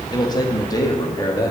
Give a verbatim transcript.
It'll take them a day to prepare that.